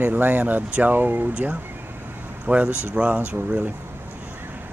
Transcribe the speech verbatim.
Atlanta, Georgia. Well, this is Roswell, really.